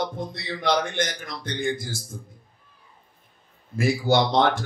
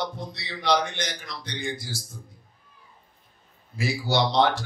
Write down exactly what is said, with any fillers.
పొంది ఉన్నారని లేఖనం తెలియజేస్తుంది. మీకు ఆ మాట